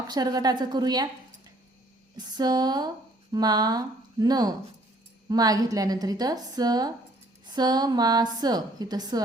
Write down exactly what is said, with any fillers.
अक्षर गटाचं करूया. स मा न, मा घेतल्यानंतर इथं स स मा स, इथं स